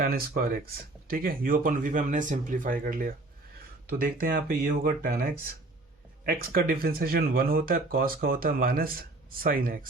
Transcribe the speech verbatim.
Ten square x, ठीक है, you upon we में हमने सिंप्लीफाई कर लिया। तो देखते हैं यहाँ पे ये होगा टेन एक्स, एक्स का डिफरेंशिएशन वन होता है, कॉस का होता है माइनस साइन एक्स,